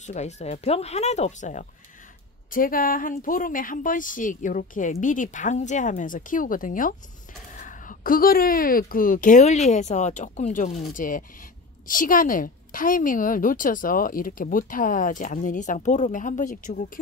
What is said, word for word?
수가 있어요. 병 하나도 없어요. 제가 한 보름에 한 번씩 이렇게 미리 방제하면서 키우거든요. 그거를 그 게을리해서 조금 좀 이제 시간을 타이밍을 놓쳐서 이렇게 못하지 않는 이상 보름에 한 번씩 주고 키우